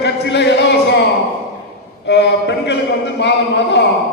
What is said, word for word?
கட்சியில இலவசம் பெண்களுக்கு வந்து மாதம் மாதம்